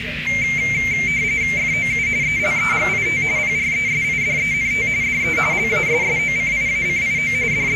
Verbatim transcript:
안 하는 게 좋아. 나 혼자서